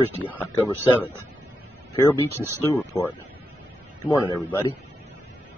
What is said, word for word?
Thursday, October seventh. Vero Beach and Slough report. Good morning, everybody.